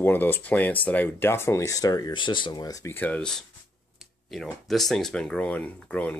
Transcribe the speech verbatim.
one of those plants that I would definitely start your system with, because, you know, this thing's been growing, growing,